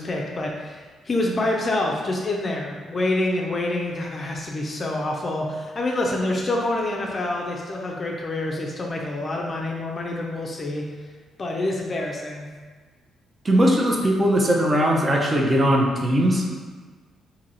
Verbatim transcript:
picked, but he was by himself, just in there, waiting and waiting. God, that has to be so awful. I mean, listen, they're still going to the N F L. They still have great careers. They still making a lot of money, more money than we'll see. But it is embarrassing. Do most of those people in the seven rounds actually get on teams?